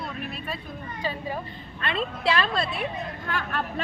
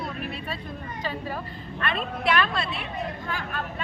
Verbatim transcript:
पौर्णिमेचा चंद्र आणि त्यामध्ये हा आपला